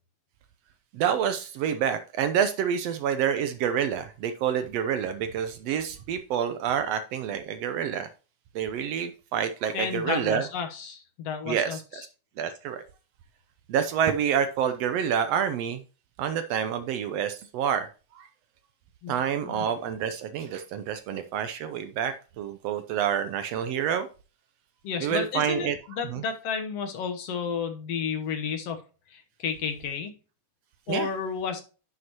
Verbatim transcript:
That was way back, and that's the reasons why there is guerrilla. They call it guerrilla because these people are acting like a guerrilla. They really fight like a And that was guerrilla. us. That was Yes, us. that's that's correct. That's why we are called guerrilla army on the time of the U S war. Time of Andres, I think that's Andres Bonifacio, way back to go to our national hero. Yes, You will but isn't find it it. that Mhm. that time was also the release of K K K, Yeah, or was